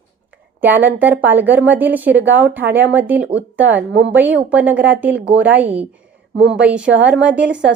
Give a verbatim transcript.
त्यानंतर पालघरमधील शिरगाव, ठाण्यामधील उत्तन, मुंबई उपनगरातील गोराई, मुंबई शहरमधील